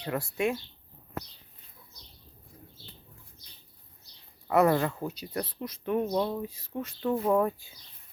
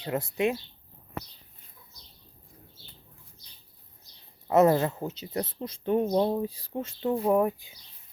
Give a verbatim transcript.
рости. Але вже хочеться скуштувати, скуштувати.